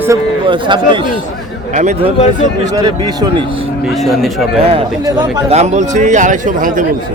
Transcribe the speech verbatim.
ছাব্বিশ আমি ধরে পারছি বিশ উনিশ বিশ উনিশ হবে। দাম বলছি আড়াইশো ভাঙতে বলছি।